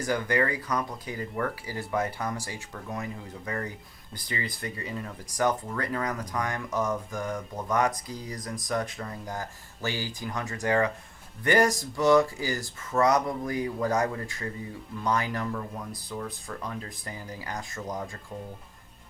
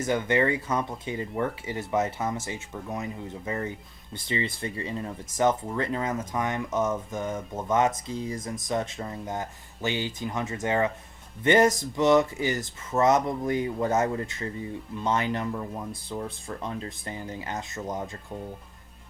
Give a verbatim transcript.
It is a very complicated work. It is by Thomas H. Burgoyne, who is a very mysterious figure in and of itself. Written around the time of the Blavatskys and such, during that late eighteen hundreds era. This book is probably what I would attribute my number one source for understanding astrological